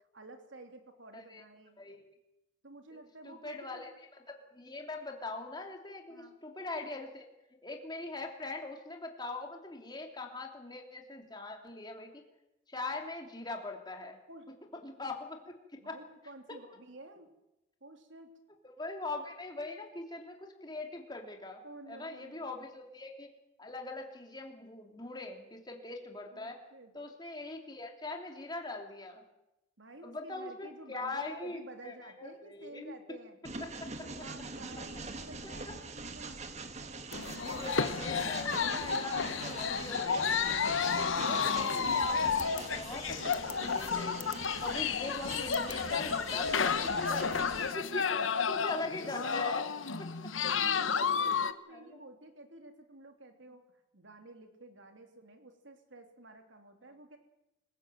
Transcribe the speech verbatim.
अलग स्टाइल के पकौड़े अरे बनाने। भाई, तो मुझे लगता है वो स्टूपिड कहीं वाले भी, मतलब ये मैं बताऊं ना, जैसे एक हाँ स्टूपिड आइडिया, जैसे एक मेरी है फ्रेंड, उसने बताओ, मतलब ये कहाँ तुमने ऐसे जान लिया भाई कि चाय में जीरा पड़ता है। पुश। बताओ मतलब क्या। भाई ये कौन सी हॉबी है? Oh shit. वही हॉबी नहीं, वही ना किचन में कुछ क्रिएटिव करने का, ओह है नो। ना, ये भी हॉबीज होती है कि अलग अलग चीजें हम ढूंढें जिससे टेस्ट बढ़ता है। तो उसने यही किया, चाय में जीरा डाल दिया। भाई अब उसके बताओ घर उसमें के जो क्या बर्तन है वो ही भी बदल जाते है हैं कि सेम भाई। रहते हैं? क्या बता रही है? अच्छा अच्छा। हाँ यार इसमें लग गया भाई। बहुत सेक्सी है यार ये तो, बहुत अच्छा है। अभी वो वाली वीडियो में मजाक करती थी ना, ये कुछ अलग ही करते हैं। बोलती है, कहती है जैसे तुम लोग कहते हो गाने लिखे गाने सुने उससे स्ट्रेस तुम्हारा कम होता है, वो कहती